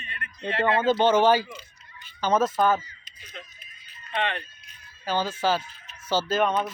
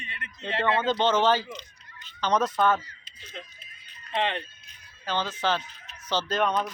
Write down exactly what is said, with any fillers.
এটা আমাদের বড় ভাই, আমাদের স্যার, আমাদের স্যার সদ্দেব আমাদের